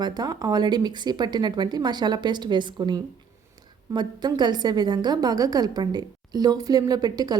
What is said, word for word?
తర్వాత already mixie పట్టినటువంటి masala paste వేసుకుని మొత్తం కలిసే విధంగా బాగా కలపండి. లో ఫ్లేమ్లో పెట్టి కల